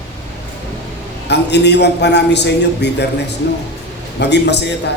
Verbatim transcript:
Ang iniwan pa namin sa inyo, bitterness, no? Maging masaya tayo.